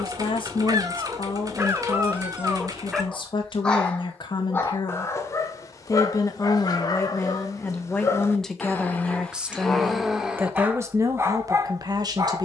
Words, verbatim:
Those last moments, Paul and Paul and LeBlanc had been swept away in their common peril. They had been only a white man and a white woman together in their extremity, that there was no help or compassion to be